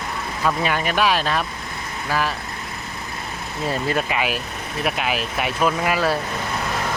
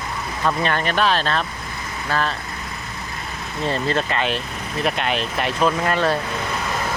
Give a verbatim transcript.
ทำงานกันได้นะครับนะนี่มีแต่ไก่มีแต่ไก่ไก่ชนทั้งนั้นเลย